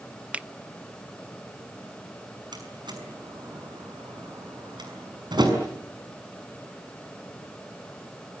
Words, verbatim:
(no speech)